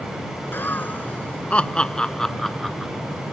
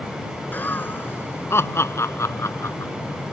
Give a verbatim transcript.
(no speech)